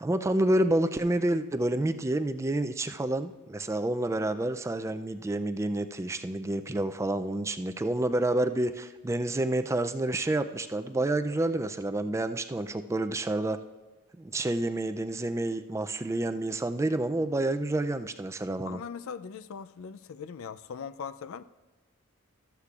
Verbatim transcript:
Ama tam da böyle balık yemeği değildi. Böyle midye, midyenin içi falan. Mesela onunla beraber sadece hani midye, midyenin eti işte midye pilavı falan onun içindeki. Onunla beraber bir deniz yemeği tarzında bir şey yapmışlardı. Bayağı güzeldi mesela. Ben beğenmiştim onu. Çok böyle dışarıda şey yemeği, deniz yemeği mahsulü yiyen bir insan değilim ama o bayağı güzel gelmişti mesela Ama bana. ben mesela deniz mahsullerini severim ya. Somon falan sever misin?